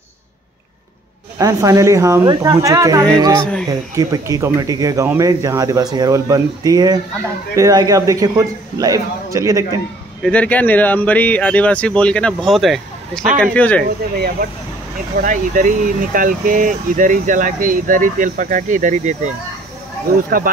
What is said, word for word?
And finally हम पहुंच चुके हैं हिरकी पिक्की कम्युनिटी के गांव में जहां आदिवासी हेयर ऑयल बनती है। फिर आगे आप देखिए खुद लाइव, चलिए देखते हैं। इधर क्या निरांबरी आदिवासी बोल के ना बहुत है, इसलिए कंफ्यूज है भैया। बट ये थोड़ा इधर ही निकाल के इधर ही जला के इधर ही तेल पका के इधर ही देते हैं, तो उसका